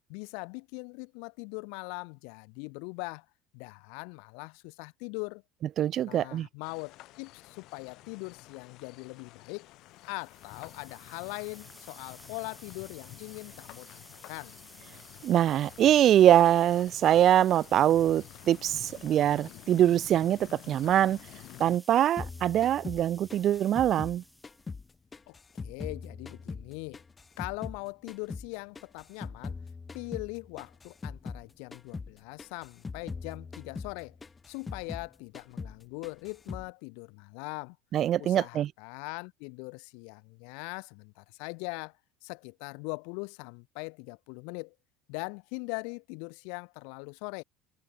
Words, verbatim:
bisa bikin ritme tidur malam jadi berubah dan malah susah tidur. Betul juga Nah, nih. mau tips supaya tidur siang jadi lebih baik atau ada hal lain soal pola tidur yang ingin kamu tanyakan? Nah, iya, saya mau tahu tips biar tidur siangnya tetap nyaman tanpa ada ganggu tidur malam. Oke, jadi begini. Kalau mau tidur siang tetap nyaman, pilih waktu antara jam dua belas sampai jam tiga sore supaya tidak mengganggu ritme tidur malam. Nah, inget-inget nih. Usahakan tidur siangnya sebentar saja, sekitar dua puluh sampai tiga puluh menit dan hindari tidur siang terlalu sore